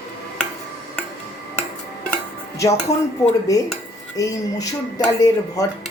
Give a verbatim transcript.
যখন পড়বে এই মুসুর ডালের ভর্তা